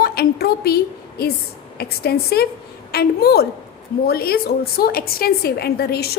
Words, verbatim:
entropy is extensive, and mole. Mole is also extensive, and the ratio